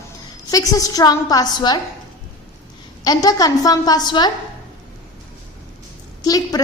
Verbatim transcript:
Fix a strong password. Enter confirm password. Click